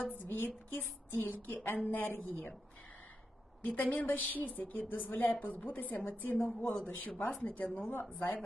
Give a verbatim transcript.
Звідки стільки енергії? Вітамін В шість, який дозволяє позбутися емоційного голоду, щоб вас не тягнуло зайве